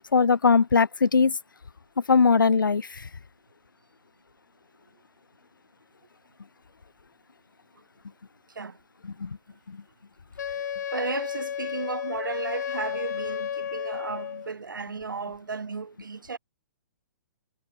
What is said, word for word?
for the complexities of a modern life. Yeah. Perhaps speaking of modern life, have you been keeping up with any of the new teach